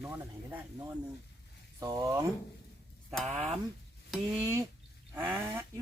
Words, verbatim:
นอนอะไรก็ได้นอนหนึ่งสองสามสี่ห้า